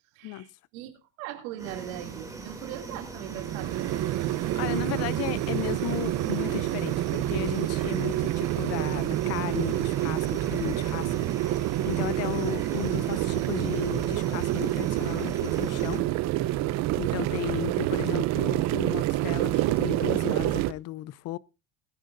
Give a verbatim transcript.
Nossa. E como é a culinária daí? Eu tenho curiosidade também pra saber. Olha, na verdade é é mesmo muito diferente, porque a gente é muito tipo da da carne, do churrasco, principalmente churrasco. Então até o um dos nossos tipos de de churrasco aqui tradicional é o requeijão. Então tem, por exemplo, uma costela que é deliciosa, que é do do fogo.